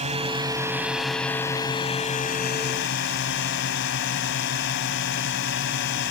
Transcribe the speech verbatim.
(no speech)